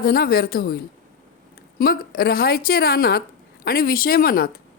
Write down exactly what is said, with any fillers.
साधना व्यर्थ होईल. मग राहायचे रानात आणि विषय मनात